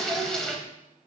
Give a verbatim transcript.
(no speech)